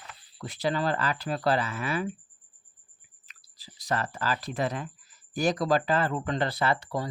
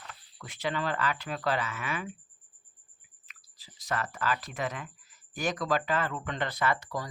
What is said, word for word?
question number आठ में कह रहा है सात आठ इधर है, एक बटा रूट अंडर सात कौन